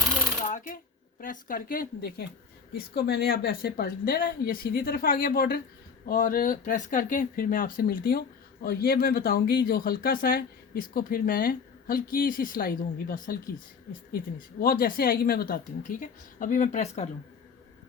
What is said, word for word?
ये लगा के प्रेस करके देखें, इसको मैंने अब ऐसे पलट देना है, ये सीधी तरफ आ गया बॉर्डर, और प्रेस करके फिर मैं आपसे मिलती हूँ। और ये मैं बताऊँगी जो हल्का सा है इसको फिर मैं हल्की सी सिलाई दूँगी, बस हल्की सी, इतनी सी, वो जैसे आएगी मैं बताती हूँ, ठीक है। अभी मैं प्रेस कर लूँ।